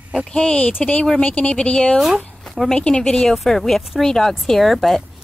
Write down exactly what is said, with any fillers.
Okay, today we're making a video. We're making a video for, we have three dogs here, but